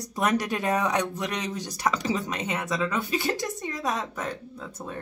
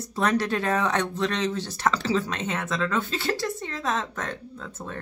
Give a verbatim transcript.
blended it out. I literally was just tapping with my hands. I don't know if you can just hear that, but that's hilarious.